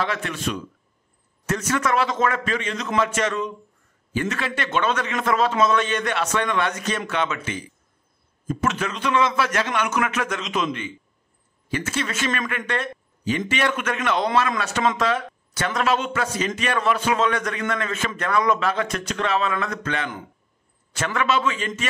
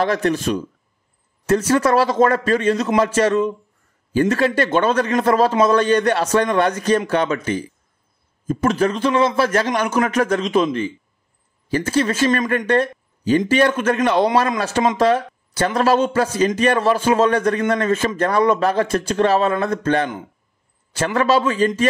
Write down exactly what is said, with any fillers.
బాగా తెలుసు. తెలిసిన తర్వాత కూడా పేరు ఎందుకు మార్చారు? ఎందుకంటే గొడవ జరిగిన తర్వాత మొదలయ్యేదే అసలైన రాజకీయం కాబట్టి. ఇప్పుడు జరుగుతున్నదంతా జగన్ అనుకున్నట్లే జరుగుతోంది. ఇంతకీ విషయం ఏమిటంటే, ఎన్టీఆర్కు జరిగిన అవమానం నష్టమంతా చంద్రబాబు ప్లస్ ఎన్టీఆర్ వారసుల వల్లే జరిగిందనే విషయం జనాల్లో బాగా చర్చకు రావాలన్నది ప్లాను. చంద్రబాబు ఎన్టీఆర్